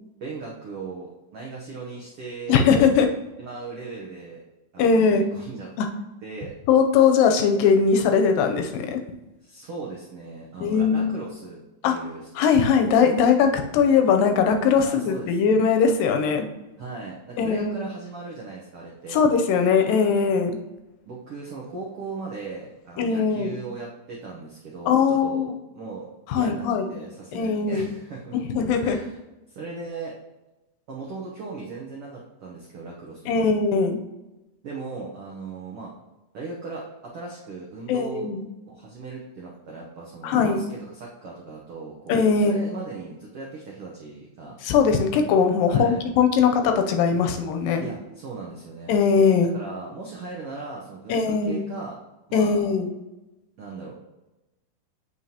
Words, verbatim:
勉学をないがしろにしてしまうレベルで、あの、のめりええ、込んじゃっあ、て、相当じゃあ真剣にされてたんですね。そうですね、あの、ラ、ラクええ、ロスってあ、いうスポーはいはい、大、ツ、大学といえばなんかラクロスあ、部ってそうです。有名ですよね。はい。なんか大学からええ、始まるじゃないですか、あれって。そうですよね。ええ僕、その高校まであえの野球をえ、やってたんですけあど、ちょっとあ、もう嫌になっちゃっはいはい。て、さすがに。ええそれで、もともと興味全然なかったんですけど、ラクロスには。ええでも、あのまあ、大学から新しく運動ええを始めるってなったら、やっぱそのはい。バスケとかサッカーとかだと、こう、それええまでにずっとやってきた人たちが、そうですね。結構もう本気、はい、本気の方たちがいますもんね。いや、そうなんですよね。だかええら、もし入るなら、その文化系ええか、まあ、ええなんだろう。